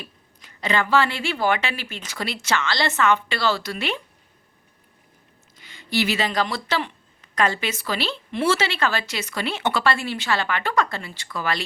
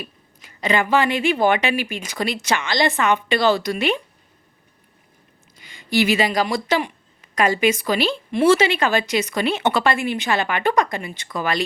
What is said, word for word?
రవ్వ అనేది వాటర్ని పీల్చుకొని చాలా సాఫ్ట్గా అవుతుంది. ఈ విధంగా మొత్తం కలిపేసుకొని మూతని కవర్ చేసుకొని ఒక పది నిమిషాల పాటు పక్కన ఉంచుకోవాలి.